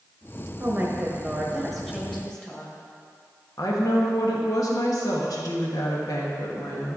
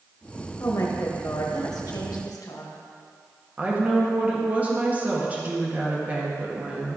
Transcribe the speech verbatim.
Oh my good lord, let's change this talk. I've known what it was myself to do without a banquet when